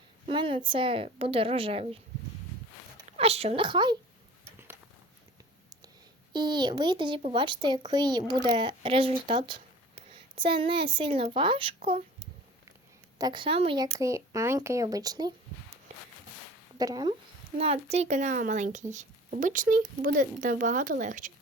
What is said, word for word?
У мене це буде рожевий. А що, нехай. І ви тоді побачите, який буде результат. Це не сильно важко. Так само, як і маленький обичний. Беремо. На цей канал маленький обичний буде набагато легше.